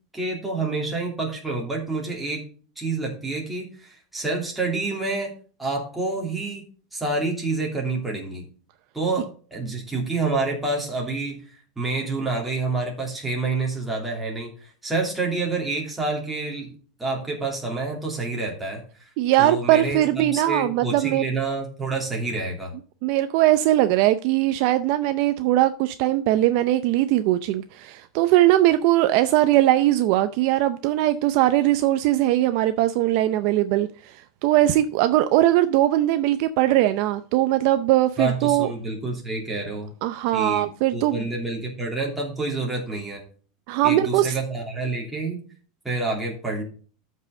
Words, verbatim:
के तो हमेशा ही पक्ष में हूँ, बट मुझे एक चीज लगती है कि सेल्फ स्टडी में आपको ही सारी चीजें करनी पड़ेंगी। तो ज- क्योंकि हमारे पास अभी मई जून आ गई, हमारे पास छह महीने से ज्यादा है नहीं। सेल्फ स्टडी अगर एक साल के आपके पास समय है तो सही रहता है। यार तो पर मेरे फिर हिसाब भी ना, से मतलब कोचिंग मैं, लेना थोड़ा सही रहेगा। मेरे को ऐसे लग रहा है कि शायद ना, मैंने थोड़ा कुछ टाइम पहले मैंने एक ली थी कोचिंग। तो फिर ना मेरे को ऐसा रियलाइज़ हुआ कि यार अब तो ना, एक तो सारे रिसोर्सेज है ही हमारे पास ऑनलाइन अवेलेबल। तो ऐसी अगर, और अगर दो बंदे मिलके पढ़ रहे हैं ना, तो मतलब अ, फिर बात तो तो सुन बिल्कुल सही कह रहे हो कि हाँ फिर दो तो बंदे मिलके पढ़ रहे हैं तब कोई जरूरत नहीं है। हाँ एक मेरे को दूसरे का स- सहारा लेके ही फिर आगे पढ़।